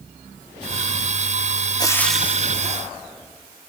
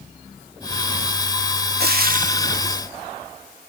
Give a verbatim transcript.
(no speech)